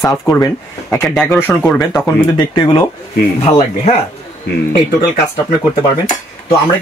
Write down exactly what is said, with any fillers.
Serve করবেন, একটা decoration করবেন, তখন কিন্তু দেখতে এগুলো ভালো লাগবে। হ্যাঁ, এই টোটাল কাজটা আপনি করতে পারবেন। তো আমরা